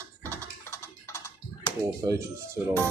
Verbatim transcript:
Four features, two dollars.